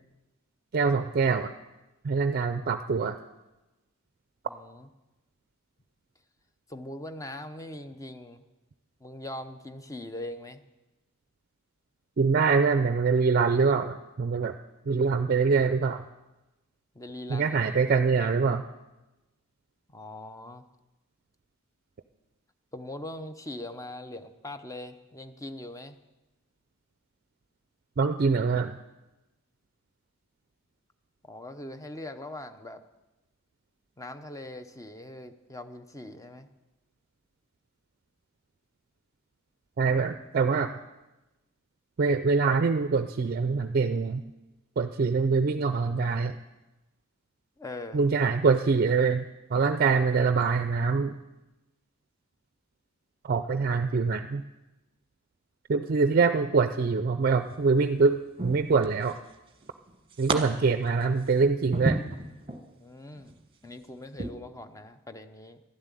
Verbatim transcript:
แก้วสองแก้วให้ร่างกายมันปรับตัวสมมุติว่าน้ำไม่มีจริงมึงยอมกินฉี่ตัวเองไหมกินได้เพื่อนแต่มันจะรีรันหรือเปล่ามันจะแบบรีรันไปเรื่อยๆหรือเปล่าจะรีรันมันก็หายไปกับเหงื่อหรือเปล่าอ๋อสมมติว่ามึงฉี่ออกมาเหลืองปัดเลยยังกินอยู่ไหมต้องกินเหรอเพื่อนอ๋อก็คือให้เลือกระหว่างแบบน้ำทะเลฉี่คือยอมกินฉี่ใช่ไหมใช่แบบแต่ว่าเวเวลาที่มึงปวดฉี่มึงสังเกตไหมปวดฉี่แล้วมึงไปวิ่งออกกำลังกายเออมึงจะหายปวดฉี่เลยเพราะร่างกายมันจะระบายน้ำออกไปทางผิวหนังคือคือที่แรกมึงปวดฉี่อยู่พอไปออกไปวิ่งปุ๊บมึงไม่ปวดแล้วนี่กูสังเกตมาแล้วมันเป็นเรื่องจริงด้วยอืมอันนี้กูไม่เคยรู้มาก่อนนะประเด็นนี้